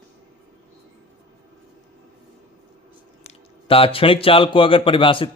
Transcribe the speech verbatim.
ताक्षणिक चाल को अगर परिभाषित